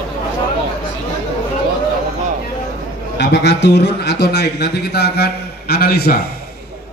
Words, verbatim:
Apakah turun atau naik? Nanti kita akan analisa.